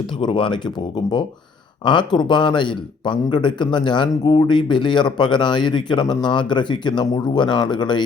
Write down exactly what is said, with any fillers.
വിശുദ്ധ കുർബാനയ്ക്ക് പോകുമ്പോൾ ആ കുർബാനയിൽ പങ്കെടുക്കുന്ന ഞാൻ കൂടി ബലിയർപ്പകനായിരിക്കണമെന്ന് ആഗ്രഹിക്കുന്ന മുഴുവൻ ആളുകളെയും